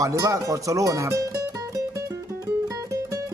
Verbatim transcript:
หรือว่ากดโซโล่นะครับ